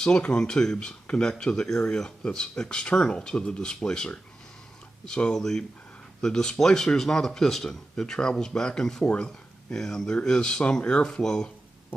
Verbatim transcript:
Silicone tubes connect to the area that's external to the displacer. So the, the displacer is not a piston. It travels back and forth, and there is some airflow